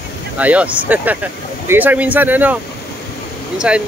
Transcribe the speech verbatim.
Ayos. Sige sir, minsan ano, minsan